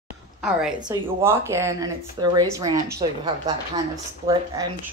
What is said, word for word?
All right, so you walk in and it's the Ray's Ranch, so you have that kind of split entrance.